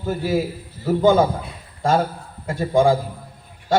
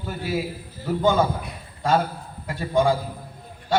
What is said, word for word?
যে দুর্বলতা তার কাছে পরাধীন।